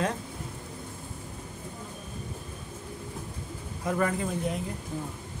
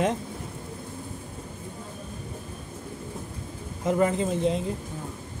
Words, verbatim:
है, हर ब्रांड के मिल जाएंगे। हाँ।